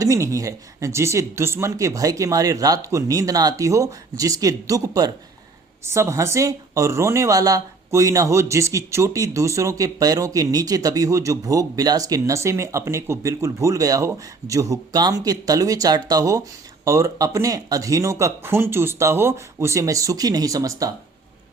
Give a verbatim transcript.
आदमी नहीं है जिसे दुश्मन के भय के मारे रात को नींद ना आती हो, जिसके दुख पर सब हंसे और रोने वाला कोई ना हो, जिसकी चोटी दूसरों के पैरों के नीचे दबी हो, जो भोग विलास के नशे में अपने को बिल्कुल भूल गया हो, जो हुक्काम के तलवे चाटता हो और अपने अधीनों का खून चूसता हो, उसे मैं सुखी नहीं समझता।